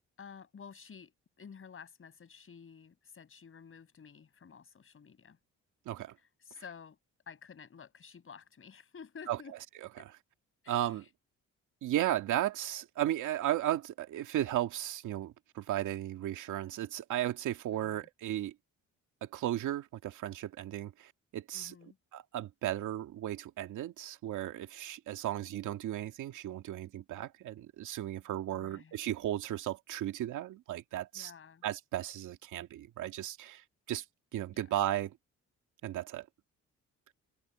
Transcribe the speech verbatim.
Uh, well, she in her last message, she said she removed me from all social media. Okay. So I couldn't look because she blocked me. Okay, I see, okay. Um, yeah, that's I mean, I I I would if it helps, you know, provide any reassurance, it's I would say for Mhm. a a closure, like a friendship ending, it's Mhm. a a better way to end it, where if sh as long as you don't do anything, she won't do anything back, and assuming if her word Right. if she holds herself true to that, like, that's Yeah. as best as it can be, right? Just just, you know, Yes. goodbye, and that's it.